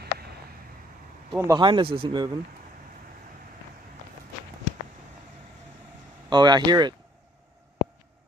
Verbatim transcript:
The one behind us isn't moving. Oh, I hear it.